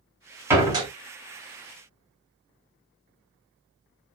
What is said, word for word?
(no speech)